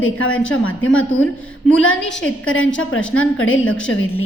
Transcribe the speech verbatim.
देखाव्यांच्या माध्यमातून मुलांनी शेतकऱ्यांच्या प्रश्नांकडे लक्ष वेधले।